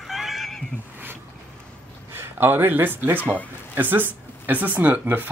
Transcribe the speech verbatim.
Aber nee, les, les mal. Es ist, es ist eine, eine